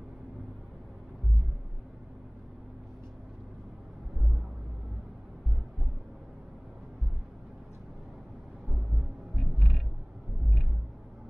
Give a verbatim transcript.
(no speech)